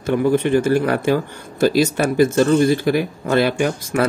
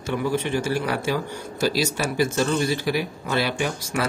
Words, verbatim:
त्र्यंबकेश्वर ज्योतिर्लिंग आते हो तो इस स्थान पे जरूर विजिट करें और यहाँ पे आप स्नान